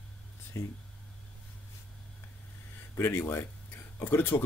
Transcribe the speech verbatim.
See? But anyway, I've got to talk